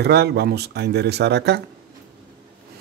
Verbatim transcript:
Vamos a enderezar acá.